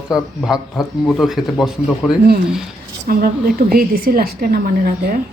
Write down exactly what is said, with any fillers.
ভাত ভাত মতো খেতে পছন্দ করি। আমরা একটু ঘি দিছি লাস্টে নামানোর আগে।